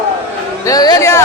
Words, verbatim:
Dia dia.